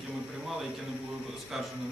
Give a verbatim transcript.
які ми приймали, яке не було оскаржено.